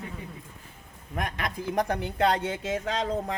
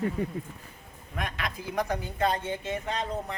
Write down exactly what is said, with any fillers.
นะอัจฉิมัตสมิงกาเยเกซาโลมา